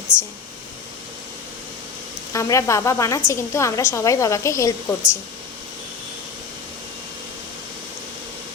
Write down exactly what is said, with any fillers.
আমরা বাবা বানাচ্ছি কিন্তু আমরা সবাই বাবাকে হেল্প করছি।